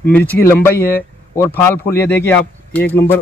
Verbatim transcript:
मिर्च की लंबाई है और फाल फूल ये देखिए आप एक नंबर